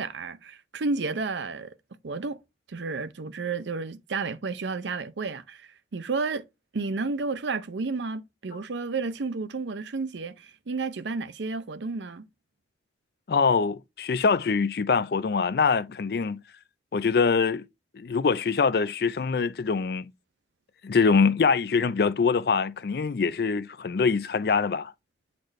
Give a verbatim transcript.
点儿春节的活动，就是组织就是家委会学校的家委会啊，你说你能给我出点主意吗？比如说为了庆祝中国的春节，应该举办哪些活动呢？哦，学校举举办活动啊，那肯定，我觉得如果学校的学生的这种这种亚裔学生比较多的话，肯定也是很乐意参加的吧。